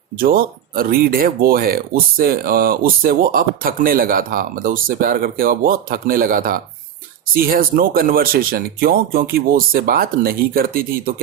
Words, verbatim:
जो रीड है वो है, उससे उससे वो अब थकने लगा था, मतलब उससे प्यार करके अब वो थकने लगा था। शी हैज़ नो कन्वर्सेशन, क्यों? क्योंकि वो उससे बात नहीं करती थी। तो